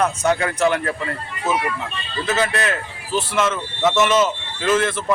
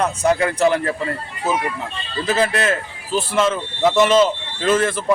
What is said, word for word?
సహకరించాలని చెప్పని కోరుకుంటున్నాను. ఎందుకంటే చూస్తున్నారు, గతంలో తెలుగుదేశం